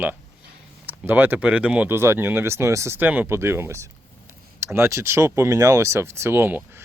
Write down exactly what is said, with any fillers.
Давайте перейдемо до задньої навісної системи, подивимось. Значить, що помінялося в цілому?